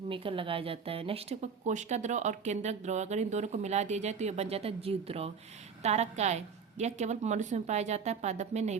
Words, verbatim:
Maker लगाया जाता है। नेक्स्ट कोशिका द्रव और केंद्रक द्रव, अगर इन दोनों को मिला दिया जाए तो यह बन जाता है जीव द्रव। तारक काय, यह केवल मनुष्य में पाया जाता है, पादप में नहीं